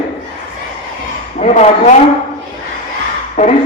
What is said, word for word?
हे माझ्या